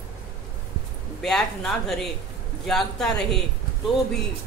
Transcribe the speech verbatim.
बैठ ना धरे, जागता रहे तो भी